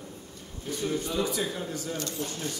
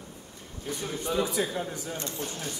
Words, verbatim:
Jesu li instrukcije H D Z-a ne počinje